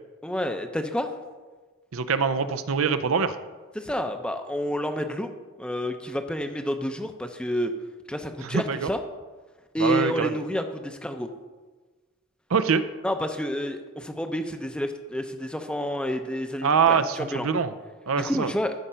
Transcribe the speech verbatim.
Ouais, t'as dit quoi? Ils ont quand même un endroit pour se nourrir et pour dormir. C'est ça, bah on leur met de l'eau euh, qui va périmer dans deux jours parce que tu vois ça coûte cher tout D'accord. ça. Et Ah ouais, ouais, on quand les même. nourrit à coups d'escargot. Ok. Non parce que euh, on faut pas oublier que c'est des élèves, euh, c'est des enfants et des Ah, animaux c'est surtout ambulants. non. Ah ouais, Du c'est coup, tu ça. vois,